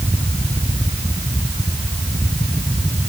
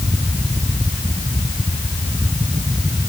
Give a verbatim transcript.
(no speech)